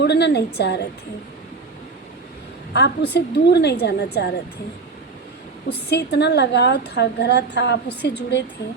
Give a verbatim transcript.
छोड़ना नहीं चाह रहे थे, आप उसे दूर नहीं जाना चाह रहे थे, उससे इतना लगाव था, गहरा था, आप उससे जुड़े थे।